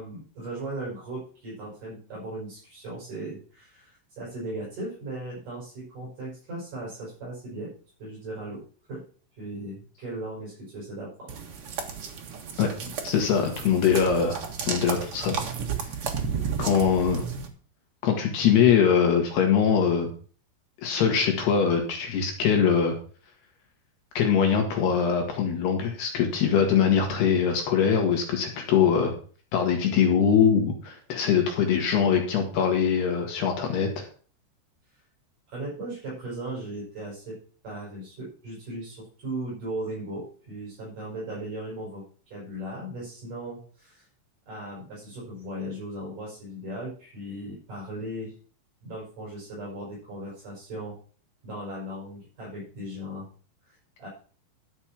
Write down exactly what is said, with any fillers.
Rejoindre un groupe qui est en train d'avoir une discussion, c'est c'est assez négatif, mais dans ces contextes-là, ça, ça se fait assez bien. Tu peux juste dire allô. Puis, quelle langue est-ce que tu essaies d'apprendre? Ouais, c'est ça, tout le monde est là, tout le monde est là pour ça. Quand, quand tu t'y mets euh, vraiment euh, seul chez toi, euh, tu utilises quel, euh, quel moyen pour euh, apprendre une langue? Est-ce que tu y vas de manière très euh, scolaire ou est-ce que c'est plutôt euh, par des vidéos ou tu essaies de trouver des gens avec qui en parler euh, sur Internet? Honnêtement, jusqu'à présent, j'ai été assez paresseux. J'utilise surtout Duolingo, puis ça me permet d'améliorer mon vocabulaire. Mais sinon, euh, ben, c'est sûr que voyager aux endroits, c'est l'idéal. Puis parler, dans le fond, j'essaie d'avoir des conversations dans la langue avec des gens